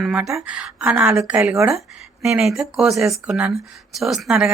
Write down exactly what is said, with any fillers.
అనమాట. ఆ నాలుగు కాయలు కూడా నేనైతే కోసేసుకున్నాను. చూస్తున్నారు